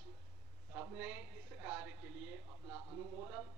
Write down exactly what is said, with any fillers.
सबने इस कार्य के लिए अपना अनुमोदन